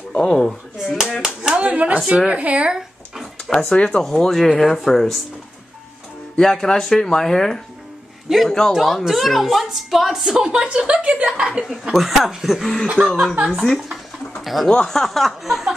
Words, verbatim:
Oh. Alan, wanna straighten your hair? I swear you have to hold your hair first. Yeah, can I straighten my hair? You're, look how long this is. Don't do it on one spot so much. Look at that. What happened? Look, let me see. Wow.